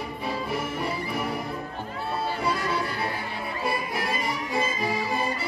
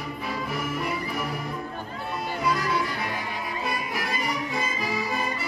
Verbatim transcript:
(no speech)